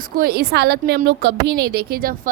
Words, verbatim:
उसको इस हालत में हम लोग कभी नहीं देखे। जब